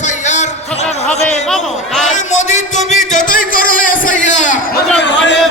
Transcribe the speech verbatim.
হবে মমতা। মোদি তুমি যতই করো এসআইআর